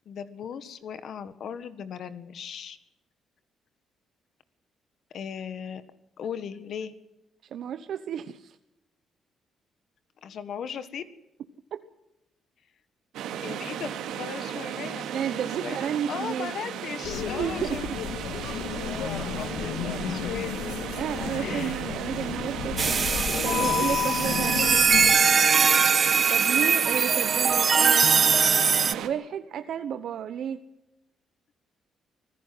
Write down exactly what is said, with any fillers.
دبوس وقع على الأرض مرنش. آه، قولي ليه. عشان ما هوش رصيد. عشان معهوش رصيد. يعني ايه دبوس مرنش مرنش؟ يعني الدبوس مرنش اه ليه؟ مرنش اه عشان أبيض أسود. اه علشان عشان ما هوش رصيد. طب اقول لك واحدة تانية. طب ليه آه، طب آه، واحد قتل باباه ليه؟